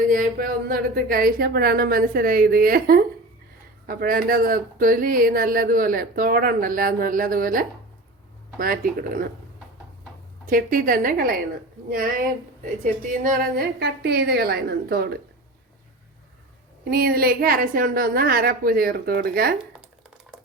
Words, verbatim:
ഞാനിപ്പോൾ ഒന്നെടുത്ത് കഴിച്ചപ്പോഴാണ് മനസ്സിലായത്. അപ്പോഴതിൻ്റെ തൊലി നല്ലതുപോലെ തോടുണ്ടല്ലോ നല്ലതുപോലെ മാറ്റി കൊടുക്കണം. ചെത്തി തന്നെ കളയണം. ഞാൻ ചെത്തി എന്ന് പറഞ്ഞാൽ കട്ട് ചെയ്ത് കളയണം തോട്. ഇനി ഇതിലേക്ക് അരച്ചുകൊണ്ട് വന്ന അരപ്പ് ചേർത്ത് കൊടുക്കുക.